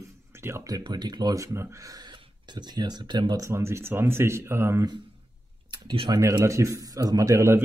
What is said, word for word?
wie die Update-Politik läuft. Ne? Das ist jetzt hier September zwanzig zwanzig. Ähm, die scheinen ja relativ, also man hat ja relativ